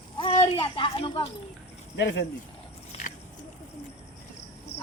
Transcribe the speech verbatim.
Ari ata anong ka? Dari sandi.